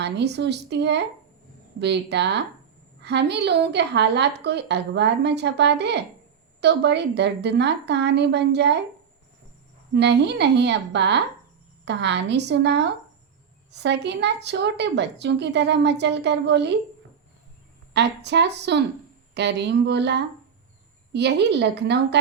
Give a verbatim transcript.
रानी सोचती है, बेटा हम ही लोगों के हालात कोई अखबार में छपा दे तो बड़ी दर्दनाक कहानी बन जाए। नहीं नहीं अब्बा, कहानी सुनाओ। सकीना छोटे बच्चों की तरह मचल कर बोली। अच्छा सुन, करीम बोला। यही लखनऊ का